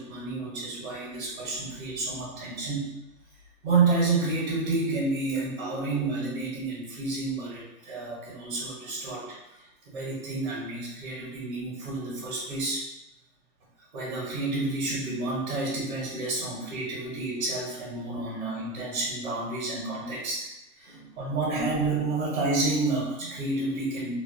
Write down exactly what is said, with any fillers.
money, which is why this question creates so much tension. Monetizing creativity can be empowering, validating, and freezing, but it uh, can also distort the very thing that makes creativity meaningful in the first place. Whether creativity should be monetized depends less on creativity itself and more on uh, intention, boundaries, and context. On one hand, monetizing uh, creativity can